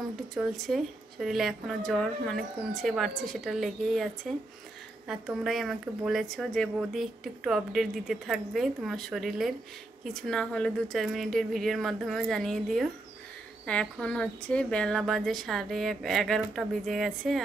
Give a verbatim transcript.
মোটামুটি চলছে, শরীরে এখনও জ্বর মানে কমছে বাড়ছে সেটা লেগেই আছে। আর তোমরাই আমাকে বলেছো যে বৌদি একটু একটু আপডেট দিতে থাকবে তোমার শরীরের, কিছু না হলে দু চার মিনিটের ভিডিওর মাধ্যমেও জানিয়ে দিও। এখন হচ্ছে বেলা বাজে সাড়ে এগারোটা বেজে গেছে।